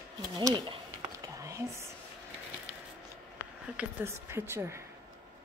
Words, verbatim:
All right, guys, look at this picture.